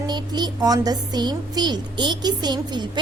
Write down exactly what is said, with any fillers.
alternately on the same field, एक ही same field पे